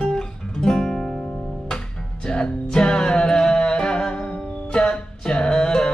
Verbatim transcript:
짜짜라라 짜짜라